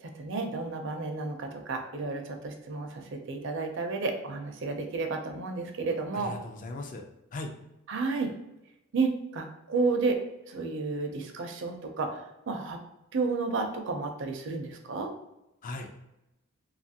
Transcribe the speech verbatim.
ちょっとね、どんな場面なのかとか、いろいろちょっと質問させていただいた上でお話ができればと思うんですけれどありがとうごも。ざいます。はい。はい。ね、学校でそういうディスカッションとか、まあ、発表の場とかもあったりするんですか？はい。